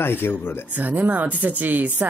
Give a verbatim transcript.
池袋で。そうね、まあ私たちさ、